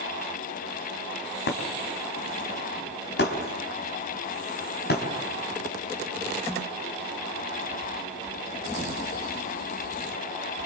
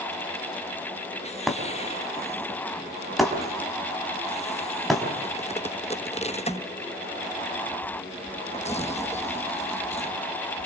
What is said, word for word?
(no speech)